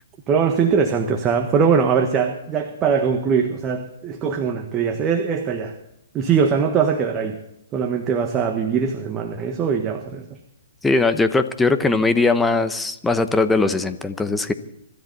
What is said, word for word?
Pero bueno, está interesante, o sea, pero bueno, a ver, ya, ya para concluir, o sea, escoge una, que digas, "Es- esta ya. Y sí, o sea, no te vas a quedar ahí, solamente vas a vivir esa semana, eso y ya vas a regresar. Sí, no, yo creo, yo creo que no me iría más, más atrás de los sesenta entonces sí.